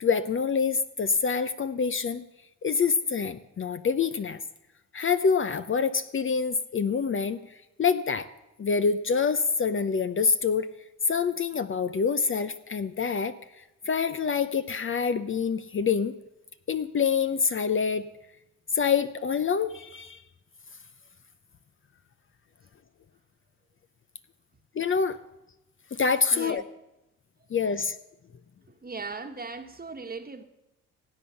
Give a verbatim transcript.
To acknowledge the self compassion is a strength, not a weakness. Have you ever experienced a moment like that where you just suddenly understood something about yourself and that felt like it had been hidden in plain silent sight all along? You know, that's Yes, so, yes. yeah, that's so relatable.